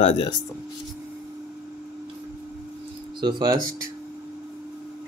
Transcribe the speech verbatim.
చేస్తాం. So first